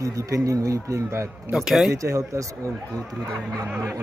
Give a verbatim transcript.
depending where you're playing, but okay. Mr. Fletcher helped us all go through the